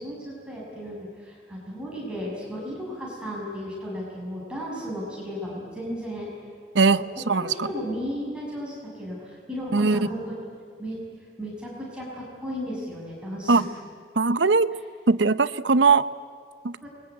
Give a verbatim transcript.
にずっとやってるんで、あ、道理でそのいろはさんっていう人だけもうダンスのキレがもう全然、え、そうなんですか。他の人もみんな上手だけど、いろはさんえー、ほんまにめ、めちゃくちゃかっこいいんですよね、ダンス。あ、マグネットって私この、はい